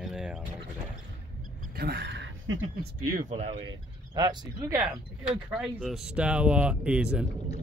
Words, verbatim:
There, over there. Come on. It's beautiful out here. Absolutely. Look at them. They're going crazy. The Stour is an